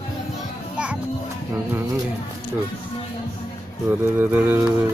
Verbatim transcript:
Tuh. Tuh, tuh, tuh, tuh, tuh.